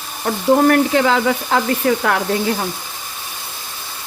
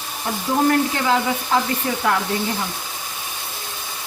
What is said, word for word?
और दो मिनट के बाद बस अब इसे उतार देंगे हम।